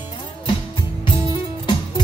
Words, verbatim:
(no speech)